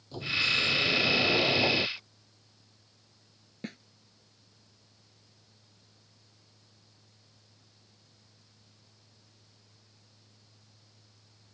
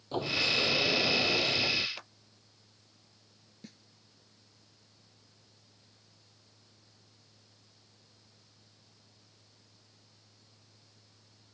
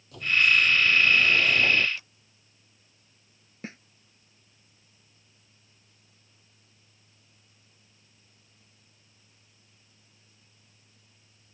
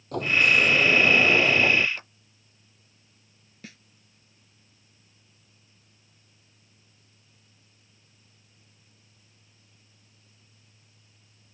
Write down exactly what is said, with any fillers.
(no speech)